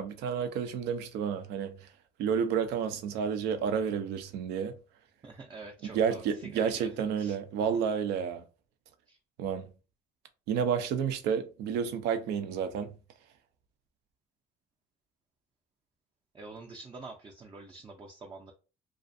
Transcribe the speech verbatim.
Bir tane arkadaşım demişti bana hani LoL'ü bırakamazsın sadece ara verebilirsin diye. Evet, çok Ger doğru. ge- Sigara gerçekten içiyorsunuz. öyle. Vallahi öyle ya. Ulan. Yine başladım işte. Biliyorsun Pike main'im zaten. E onun dışında ne yapıyorsun? LoL dışında boş zamanda.